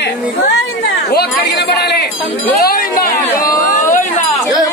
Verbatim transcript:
Govinda.